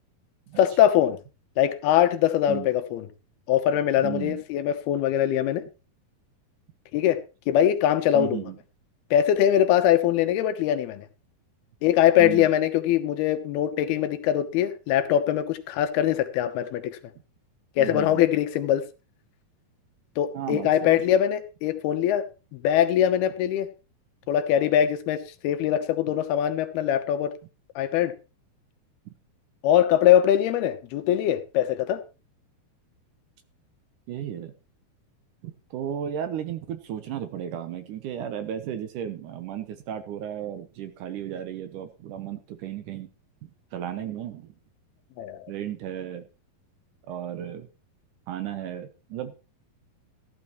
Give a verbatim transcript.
सस्ता phone, like आठ दस हजार रुपए का फोन ऑफर में मिला था मुझे, हम्म। सी एम एफ फोन वगैरह लिया मैंने। ठीक है, कि भाई ये काम चलाऊ लूंगा हम्म। मैं। पैसे थे मेरे पास आईफोन लेने के, बट लिया नहीं मैंने। एक आईपैड लिया हम्म। मैंने, क्योंकि मुझे नोट टेकिंग में दिक्कत होती है। लैपटॉप पे मैं कुछ खास कर नहीं सकते आप मैथमेटिक्स में, कैसे हम्म। बनाओगे ग्रीक सिंबल्स। तो हाँ, एक बात सही आईपैड है। लिया मैंने, एक फ़ोन लिया। बैग लिया मैंने अपने लिए, थोड़ा कैरी बैग जिसमें सेफली रख सकूँ दोनों सामान में, अपना लैपटॉप और आईपैड। और कपड़े वपड़े लिए मैंने, जूते लिए, पैसे खत्म। यही है। तो यार लेकिन कुछ सोचना तो पड़ेगा हमें, क्योंकि यार अब ऐसे जैसे मंथ स्टार्ट हो रहा है और जेब खाली हो जा रही है, तो अब पूरा मंथ तो कहीं ना कहीं चलाना ही है। हाँ यार। रेंट है और खाना है, मतलब